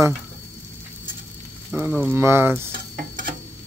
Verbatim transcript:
No más.